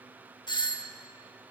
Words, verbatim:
(no speech)